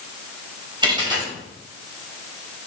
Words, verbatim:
(no speech)